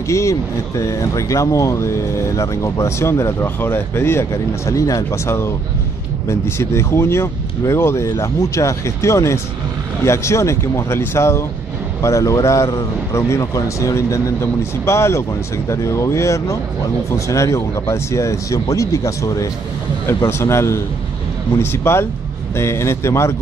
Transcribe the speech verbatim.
Aquí este, en reclamo de la reincorporación de la trabajadora despedida, Karina Salinas, el pasado veintisiete de junio, luego de las muchas gestiones y acciones que hemos realizado para lograr reunirnos con el señor intendente municipal o con el secretario de gobierno o algún funcionario con capacidad de decisión política sobre el personal municipal. Eh, en este marco